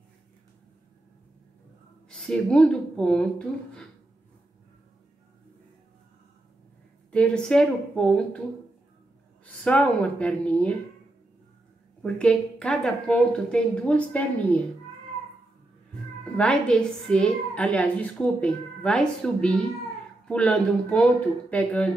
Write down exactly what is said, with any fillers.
Segundo ponto. Terceiro ponto, só uma perninha, porque cada ponto tem duas perninhas. Vai descer, aliás, desculpem, vai subir, pulando um ponto, pegando